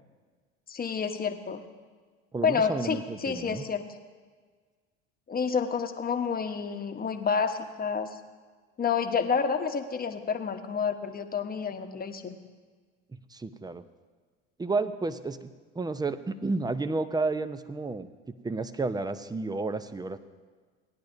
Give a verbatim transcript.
Sí, es cierto. Por lo menos a Bueno, mí no me sí, sí, entretiene, sí, es ¿no? cierto. Y son cosas como muy, muy básicas. No, y ya, la verdad me sentiría súper mal como haber perdido toda mi vida viendo televisión. Sí, claro. Igual, pues es que conocer a alguien nuevo cada día no es como que tengas que hablar así horas y horas.